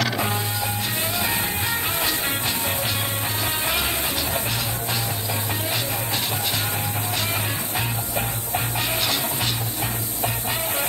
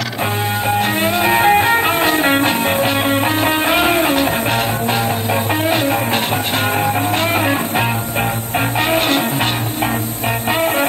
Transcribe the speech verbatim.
(no speech)